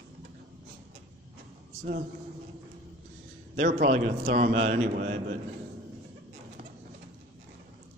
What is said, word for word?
So, they were probably going to throw them out anyway, but